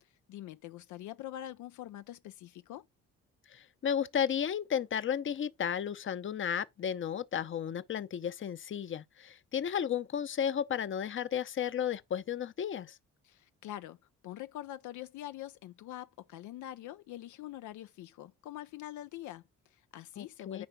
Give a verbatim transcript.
Dime, ¿te gustaría probar algún formato específico? Me gustaría intentarlo en digital usando una app de notas o una plantilla sencilla. ¿Tienes algún consejo para no dejar de hacerlo después de unos días? Claro, pon recordatorios diarios en tu app o calendario y elige un horario fijo, como al final del día. Así se Ok. vuelve